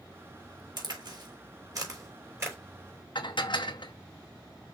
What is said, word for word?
(no speech)